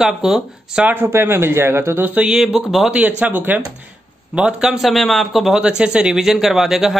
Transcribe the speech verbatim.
तो आपको साठ रुपए में मिल जाएगा। तो दोस्तों ये बुक बहुत ही अच्छा बुक है, बहुत कम समय में आपको बहुत अच्छे से रिवीजन करवा देगा।